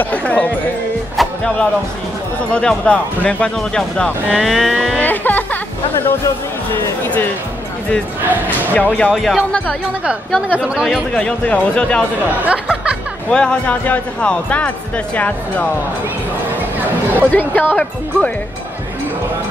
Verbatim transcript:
我钓不到东西，我什么都钓不到，我连观众都钓不到。嗯，他们都就是一直一直一直摇摇摇。用那个用那个用那个什么东西？用这个用这个，我就钓这个。我也好想要钓一只好大只的虾子哦。我觉得你钓到会崩溃。